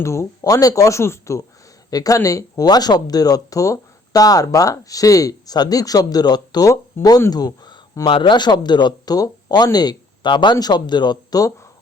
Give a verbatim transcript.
বন্ধু অনেক অসুস্থ। এখানে হুয়া শব্দের অর্থ তার বা সে, সাদিক শব্দের অর্থ বন্ধু, মাররা শব্দের অর্থ অনেক, তাবান শব্দের অর্থ